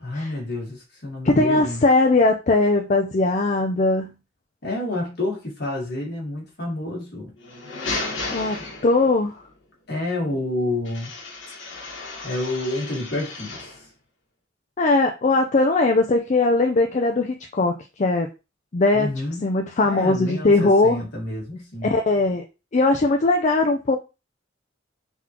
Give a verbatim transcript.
Ai, meu Deus, esqueci o nome Que tem a dele. série até baseada. É, o ator que faz ele é muito famoso. O ator. É o. É o Anthony Perkins. É, o ator eu não lembro. Eu sei que eu lembrei que ele é do Hitchcock, que é, né, tipo Uhum. assim, muito É, famoso bem de anos terror. sessenta mesmo, assim. É, e eu achei muito legal, era um pouco